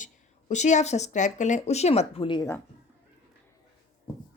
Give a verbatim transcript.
उसे आप सब्सक्राइब कर लें, उसे मत भूलिएगा।